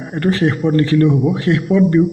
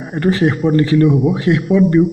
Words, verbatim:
এইটো শেষ পদ লিখিলেও হ'ব শেষ পদ